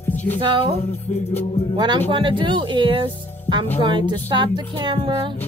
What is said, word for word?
So what I'm going to do is I'm going to stop the camera